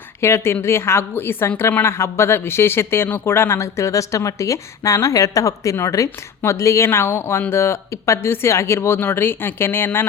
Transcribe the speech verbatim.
ಹೇಳ್ತೀನಿ ರೀ. ಹಾಗೂ ಈ ಸಂಕ್ರಮಣ ಹಬ್ಬದ ವಿಶೇಷತೆಯನ್ನು ಕೂಡ ನನಗೆ ತಿಳಿದಷ್ಟು ಮಟ್ಟಿಗೆ ನಾನು ಹೇಳ್ತಾ ಹೋಗ್ತೀನಿ ನೋಡಿರಿ. ಮೊದಲಿಗೆ ನಾವು ಒಂದು ಇಪ್ಪತ್ತು ದಿವಸ ಆಗಿರ್ಬೋದು ನೋಡಿರಿ ಕೆನೆಯನ್ನು